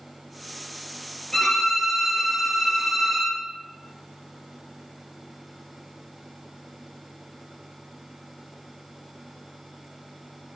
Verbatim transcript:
(no speech)